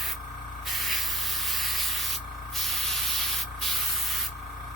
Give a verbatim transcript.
(no speech)